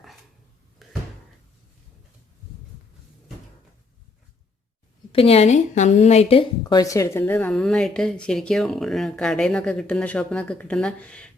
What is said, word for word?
ഇപ്പം ഞാൻ നന്നായിട്ട് കുഴച്ചെടുത്തിട്ടുണ്ട്. നന്നായിട്ട് ശരിക്കും കടയിൽ നിന്നൊക്കെ കിട്ടുന്ന ഷോപ്പിൽ നിന്നൊക്കെ കിട്ടുന്ന